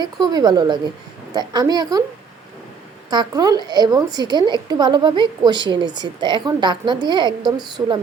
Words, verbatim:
খুবই ভালো লাগে। তাই আমি এখন কাঁকরোল এবং চিকেন একটু ভালোভাবে কষিয়ে নিচ্ছি। তাই এখন ঢাকনা দিয়ে একদম চুলা